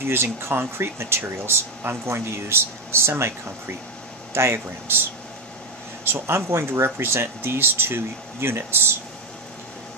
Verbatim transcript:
Using concrete materials, I'm going to use semi-concrete diagrams. So I'm going to represent these two units